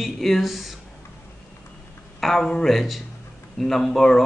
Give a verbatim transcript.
is average number